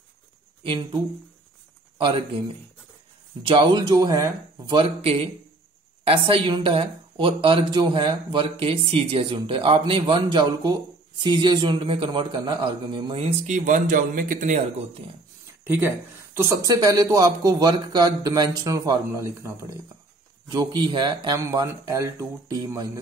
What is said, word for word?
Into अर्ग में। Joule जो है वर्क के एसआई यूनिट है और अर्ग जो है वर्क के सीजीएस यूनिट है। आपने वन जाउल को सीजीएस यूनिट में कन्वर्ट करना अर्ग में, मीन्स की वन जाउल में कितने अर्ग होते हैं। ठीक है, तो सबसे पहले तो आपको वर्क का डायमेंशनल फार्मूला लिखना पड़ेगा जो कि है M one L two T minus